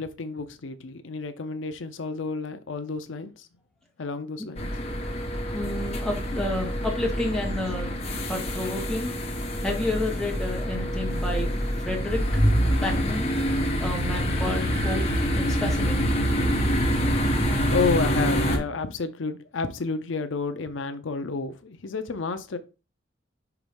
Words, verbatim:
lifting books lately? Any recommendations, all those li- all those lines, along those lines? Mm, up, uh, uplifting and uh, thought provoking. Have you ever read uh, anything by Frederick Backman, a man called Poe? It's fascinating. Oh, I have, I have absolutely, absolutely adored A Man Called Ove. He's such a master.